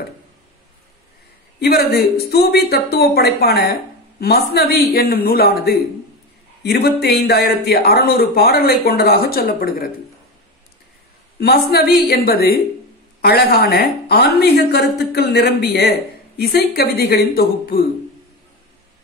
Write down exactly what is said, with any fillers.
இவரது ஸ்தூபி தத்துவ படைப்பான மஸ்னவி என்னும் நூலானது இருபத்தி ஐந்தாயிரத்தி அறுநூறு பாடல்களை கொண்டதாக சொல்லப்படுகிறது. மஸ்னவி என்பது அழகான ஆன்மீக கருத்துக்கள் நிரம்பிய இசைக்கவிதைகளின் தொகுப்பு.